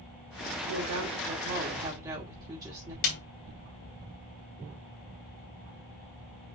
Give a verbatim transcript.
The gun was tapped out with two just nicked.